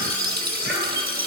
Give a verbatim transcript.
(no speech)